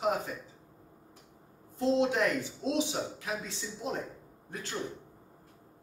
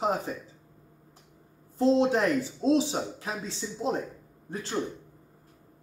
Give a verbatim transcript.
Perfect. Four days also can be symbolic, literally.